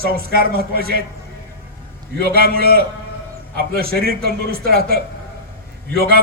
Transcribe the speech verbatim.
संस्कार महत्वाचे आहेत। योगामुळे आपलं शरीर तंदुरुस्त राहतं। योगा